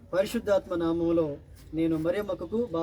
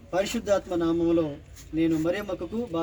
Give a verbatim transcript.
పరిశుద్ధాత్మ నామములో నేను మరియమ్మకు